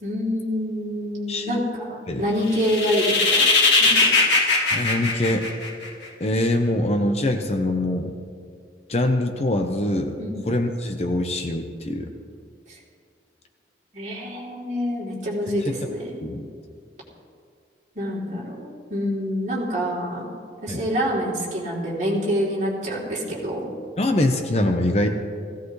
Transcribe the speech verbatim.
うーん、なし、んか、え、何系がいいですか？何系？えー、もう、あの、千秋さんのもう、ジャンル問わず、こうん。れマジで美味しいよっていう。ええ、めっちゃむずいで絶対すね。なんだろう。うん、なんか、私、ラーメン好きなんで麺系になっちゃうんですけど、ラーメン好きなのが意外。